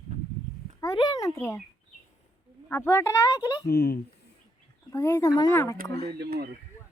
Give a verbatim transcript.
ഒരു എണ്ണത്രയാ അപ്പൊ ഏട്ടനാ വാക്കില് അപ്പൊ നമ്മൾ നടക്കും.